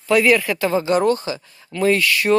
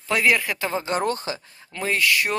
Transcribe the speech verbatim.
Поверх этого гороха мы еще